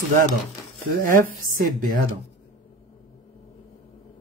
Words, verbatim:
هذا في اف سي بي هذا